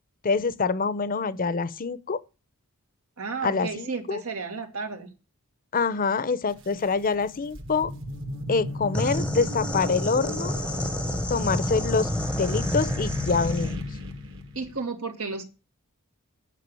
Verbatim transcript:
Entonces estar más o menos allá a las cinco, Ah, a ok, las sí, entonces cinco, sería en la tarde. ajá, exacto, estar allá a las cinco, eh, comer, destapar el horno, tomarse los coctelitos y ya venimos. ¿Y como porque los